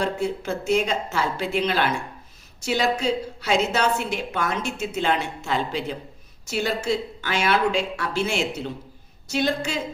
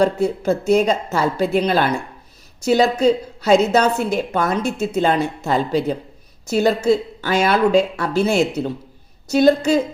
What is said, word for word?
അവർക്ക് പ്രത്യേക താൽപ്പര്യങ്ങളാണ്. ചിലർക്ക് ഹരിദാസിൻ്റെ പാണ്ഡിത്യത്തിലാണ് താൽപ്പര്യം, ചിലർക്ക് അയാളുടെ അഭിനയത്തിലും, ചിലർക്ക്